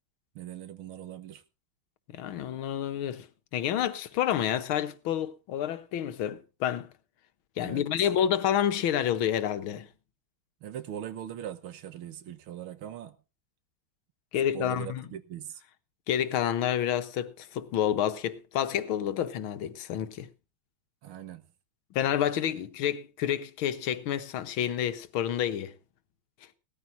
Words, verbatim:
Nedenleri bunlar olabilir. Yani onlar olabilir. Ya genel olarak spor ama ya sadece futbol olarak değil mesela. Ben yani bir Evet. voleybolda falan bir şeyler oluyor herhalde. Evet, voleybolda biraz başarılıyız ülke olarak ama Geri futbolda biraz kalan gerideyiz. geri kalanlar biraz sırt futbol, basket. Basketbolda da fena değil sanki. Aynen. Fenerbahçe'de kürek kürek keş çekme san- şeyinde sporunda iyi.